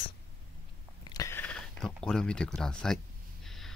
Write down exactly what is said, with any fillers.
これを見てください。